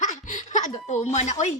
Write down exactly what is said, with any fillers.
Aduh, tuman na, oy.